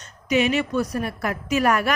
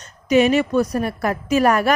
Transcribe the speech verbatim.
తేనె పూసిన కత్తిలాగా